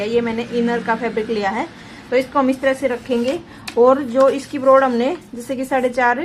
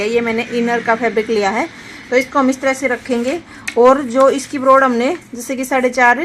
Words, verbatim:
ये मैंने इनर का फैब्रिक लिया है, तो इसको हम इस तरह से रखेंगे और जो इसकी ब्रॉड हमने जैसे कि साढ़े चार